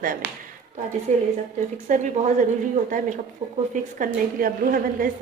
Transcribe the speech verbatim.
में, तो आप इसे ले सकते हो। फिक्सर भी बहुत ज़रूरी होता है मेकअप को फिक्स करने के लिए। अब ब्लू हेवन का